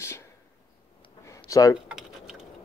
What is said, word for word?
So